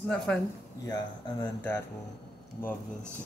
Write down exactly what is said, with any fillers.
Isn't that fun? Yeah, and then Dad will love this.